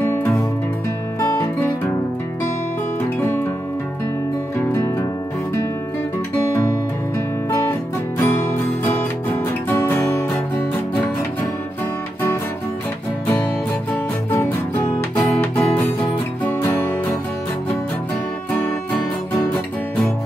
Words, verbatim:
(no speech)